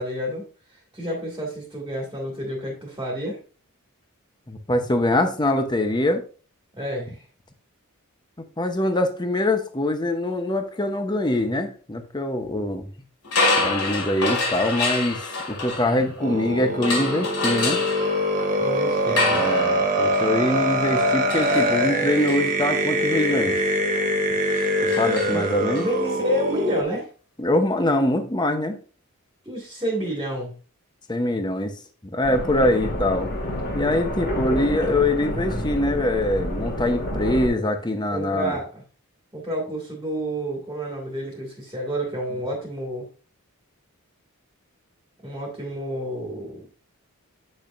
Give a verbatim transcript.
Tá ligado? Tu já pensou assim, se tu ganhasse na loteria, o que é que tu faria? Rapaz, se eu ganhasse na loteria, É. rapaz, uma das primeiras coisas, não, não é porque eu não ganhei, né? Não é porque eu, eu, eu não ganhei e tal, mas o que eu carrego comigo é que eu ia investir, né? Investir. Eu ia investir porque, tipo, um treino hoje tá quanto milhões? Tu sabe assim, mais ou menos? Isso é um milhão, né? Eu, não, muito mais, né? Os cem milhão. Cem milhões. É, por aí e tal. E aí, tipo, eu iria, eu iria investir, né, velho? Montar empresa aqui na, na... Comprar, comprar o curso do. Como é o nome dele que eu esqueci agora, que é um ótimo. Um ótimo